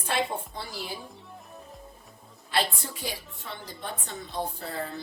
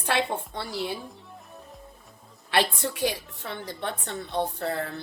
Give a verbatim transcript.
type of onion. I took it from the bottom of um,